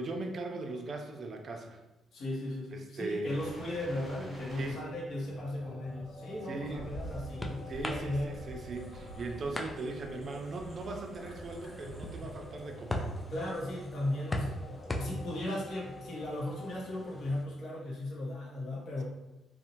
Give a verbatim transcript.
Yo me encargo de los gastos de la casa. Sí, sí, sí. Este... Sí, que los cuiden, ¿verdad? Que no salga y que sepan con ellos. Sí, no, sí. No, así. Sí, sí, sí, sí, sí. Y entonces le dije a mi hermano, no, no vas a tener sueldo, pero no te va a faltar de comer. Claro, sí, también. Si pudieras que, si a lo mejor tuvieras la oportunidad, pues claro que sí se lo dan, ¿verdad? Pero